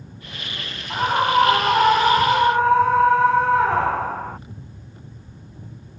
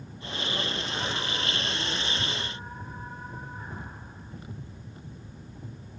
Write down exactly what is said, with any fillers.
(no speech)